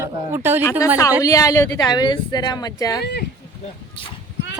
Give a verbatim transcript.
उठवली तुम्हाला. सावली आले होते त्यावेळेस जरा मज्जा.